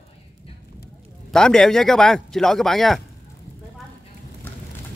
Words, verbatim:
tám triệu nha các bạn, xin lỗi các bạn nha.